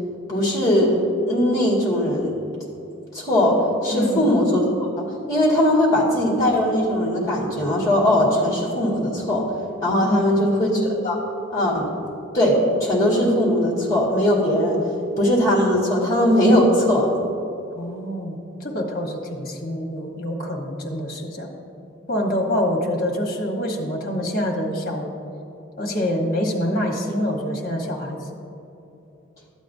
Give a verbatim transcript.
不是那种人错，是父母做错的，因为他们会把自己带入那种人的感觉嘛，说哦，全是父母的错，然后他们就会觉得，嗯，对，全都是父母的错，没有别人，不是他们的错，他们没有错。哦，这个倒是挺新颖，有有可能真的是这样。不然的话，我觉得就是为什么他们现在的小，而且没什么耐心了。我觉得现在小孩子，